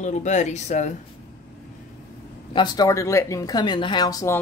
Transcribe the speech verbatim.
little buddy, so I started letting him come in the house long